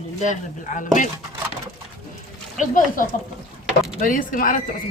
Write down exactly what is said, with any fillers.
لله رب العالمين. عصبة يسافرت بريسك ما عرفت عصبة